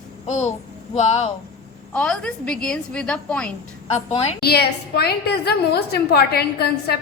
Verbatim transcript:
Oh, wow. All this begins with a point. A point? Yes, point is the most important concept